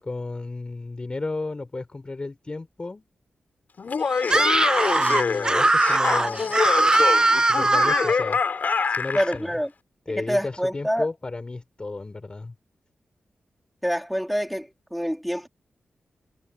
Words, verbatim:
Con dinero no puedes comprar el tiempo. Y eso es como... Si una persona claro. te dedica te das su cuenta, tiempo, para mí es todo, en verdad. Te das cuenta de que con el tiempo